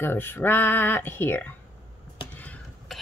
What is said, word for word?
goes right here.